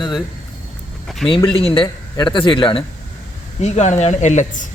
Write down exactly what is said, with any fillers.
Main ബിൽഡിങ്ങിൻ്റെ ഇടത്തെ സൈഡിലാണ്. ഈ കാണുന്നതാണ് എൽ എച്ച്.